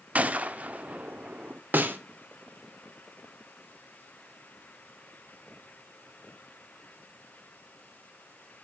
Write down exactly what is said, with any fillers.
(no speech)